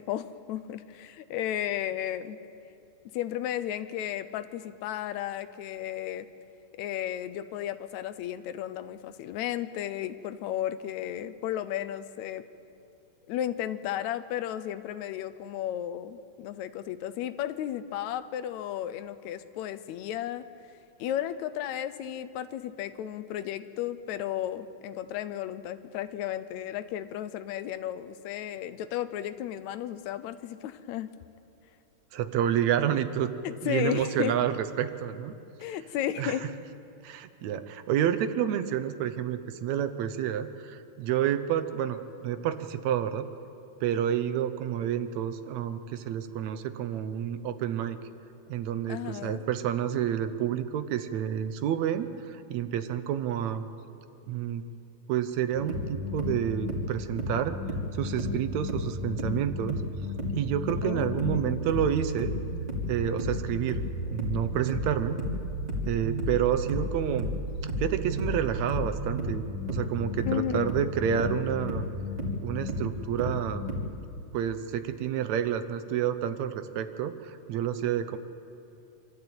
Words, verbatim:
eh, siempre me decían que participara, que eh, yo podía pasar a siguiente ronda muy fácilmente y por favor que por lo menos eh, lo intentara, pero siempre me dio como, no sé, cositas. Sí participaba, pero en lo que es poesía. Y una que otra vez sí participé con un proyecto, pero en contra de mi voluntad prácticamente. Era que el profesor me decía, no, usted, yo tengo el proyecto en mis manos, usted va a participar. O sea, te obligaron y tú sí. bien emocionado al respecto, ¿no? Sí. Ya. Oye, ahorita que lo mencionas, por ejemplo, en cuestión de la poesía, yo he, bueno, he participado, ¿verdad? Pero he ido como a eventos um, que se les conoce como un open mic, en donde pues, hay personas del público que se suben y empiezan como a, pues sería un tipo de presentar sus escritos o sus pensamientos. Y yo creo que en algún momento lo hice, eh, o sea, escribir, no presentarme, eh, pero ha sido como, fíjate que eso me relajaba bastante, o sea, como que tratar de crear una, una estructura. Pues sé que tiene reglas, no he estudiado tanto al respecto, yo lo hacía de como